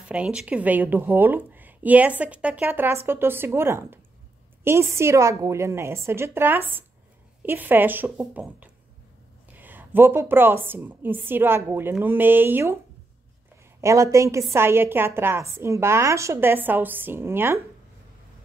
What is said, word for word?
frente, que veio do rolo, e essa que tá aqui atrás que eu tô segurando. Insiro a agulha nessa de trás e fecho o ponto. Vou pro próximo, insiro a agulha no meio, ela tem que sair aqui atrás, embaixo dessa alcinha.